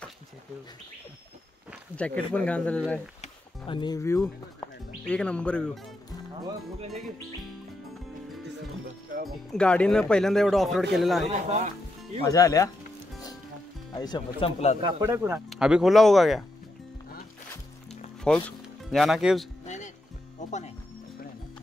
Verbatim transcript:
Jacket पण घाण झालेलं आहे आणि व्ह्यू एक नंबर व्ह्यू. गाडीनं पहिल्यांदा एवढं ऑफरोड केलेलं आहे. मजा आल्या. आई शपथ संपला. कापड कुणा अभी खुला होगा क्या? फॉल्स जाना केव्स ओपन है.